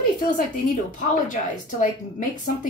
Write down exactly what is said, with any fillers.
Somebody feels like they need to apologize to like make something